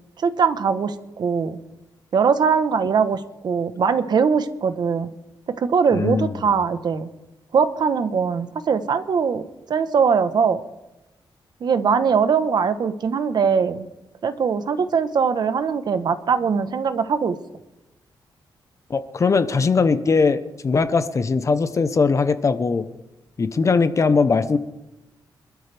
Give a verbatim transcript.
출장 가고 싶고 여러 사람과 일하고 싶고 많이 배우고 싶거든. 근데 그거를 음. 모두 다 이제 부합하는 건 사실 산소 센서여서 이게 많이 어려운 거 알고 있긴 한데 그래도 산소 센서를 하는 게 맞다고는 생각을 하고 있어. 어, 그러면 자신감 있게 증발가스 대신 산소 센서를 하겠다고 이 팀장님께 한번 말씀